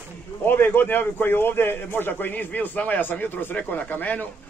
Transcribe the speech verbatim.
Ove godine, ovi koji ovdje, možda koji nisu bili s nama, ja sam jutros rekao na kamenu,